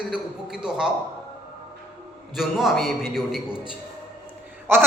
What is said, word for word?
উপকৃত হওয়ার জন্য আমি এই ভিডিওটি করছি।